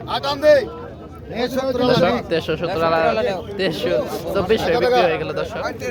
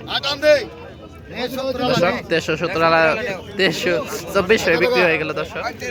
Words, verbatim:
দর্শক তেরোশো সত্তর তেরোশো চব্বিশ হয়ে বিক্রি হয়ে গেল দর্শক।